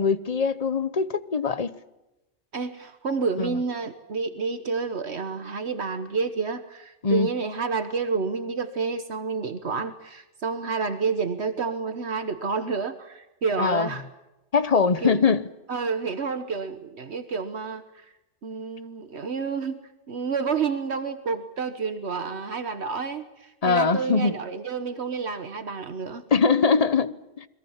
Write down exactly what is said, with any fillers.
người kia, tôi không thích thích như vậy. Ê, hôm bữa Ừ. mình à, đi đi chơi với à, hai cái bạn kia kìa, tự Ừ. nhiên này hai bạn kia rủ mình đi cà phê, xong mình đến quán, xong hai bạn kia dẫn theo chồng và thứ hai đứa con nữa, kiểu Ờ, là hết hồn. kiểu ờ thế thôi, kiểu giống như kiểu mà ừm, giống như người vô hình trong cái cuộc trò chuyện của hai bạn đó ấy. Thế là Ờ. từ ngày đó đến giờ mình không liên lạc với hai bạn đó nữa.